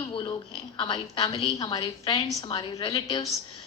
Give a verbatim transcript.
वो लोग हैं, हमारी फैमिली, हमारे फ्रेंड्स, हमारे रिलेटिव्स,